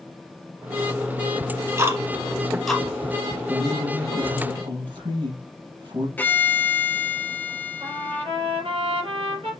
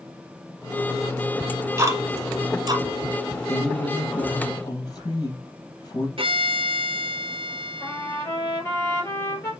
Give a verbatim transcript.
one, two, three, four.